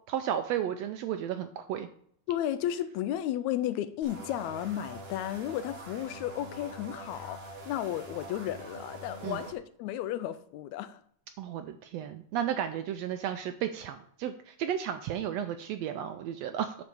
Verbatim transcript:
掏小费，我真的是会觉得很亏。对，就是不愿意为那个溢价而买单。如果他服务是 OK 很好，那我我就忍了，但完全就是没有任何服务的。哦，我的天，那那感觉就真的像是被抢，就这跟抢钱有任何区别吗？我就觉得。